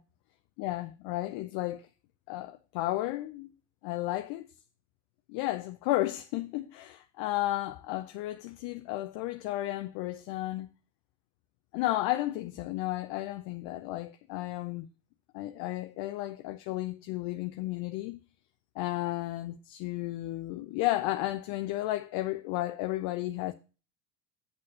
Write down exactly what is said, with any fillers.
Yeah, right. It's like uh, power. I like it. Yes, of course. uh, authoritative, authoritarian person. No, I don't think so. No, I, I don't think that. Like I am, I, I, I like actually to live in community and to yeah a- and to enjoy like every what everybody has